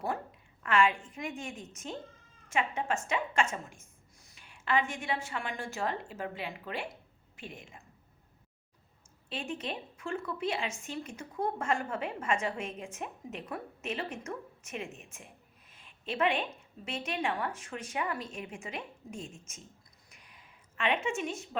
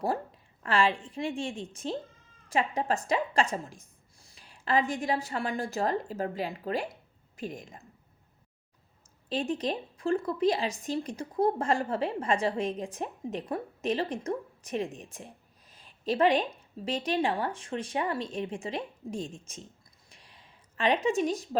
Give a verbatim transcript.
ফোড়ন আর এখানে দিয়ে দিচ্ছি চারটা পাঁচটা কাঁচামরিচ আর দিয়ে দিলাম সামান্য জল। এবার ব্লেন্ড করে ফিরে এলাম। এইদিকে ফুলকপি আর সিম কিন্তু খুব ভালোভাবে ভাজা হয়ে গেছে, দেখুন তেলও কিন্তু ছেড়ে দিয়েছে। এবারে বেটে নেওয়া সরিষা আমি এর ভেতরে দিয়ে দিচ্ছি। আর একটা জিনিস